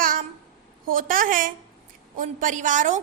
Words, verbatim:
काम होता है उन परिवारों